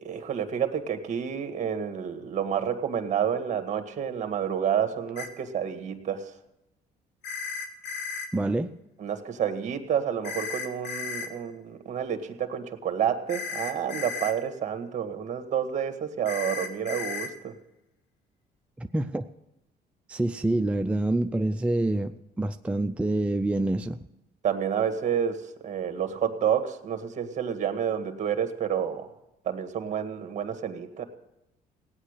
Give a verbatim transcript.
Híjole, fíjate que aquí en el- lo más recomendado en la noche, en la madrugada, son unas quesadillitas. ¿Vale? Unas quesadillitas, a lo mejor con un, un- una lechita con chocolate. Anda, Padre Santo, unas dos de esas y a dormir a gusto. Sí, sí, la verdad me parece bastante bien eso. También a veces eh, los hot dogs, no sé si así se les llame de donde tú eres, pero también son buen, buena cenita.